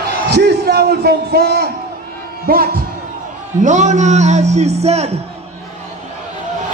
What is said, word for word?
She's traveled from far, but Lorna, as she said,